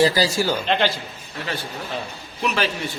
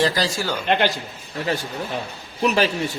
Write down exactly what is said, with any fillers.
একাই ছিল একাই ছিল একাই ছিল কোন বাইক নিয়েছিল?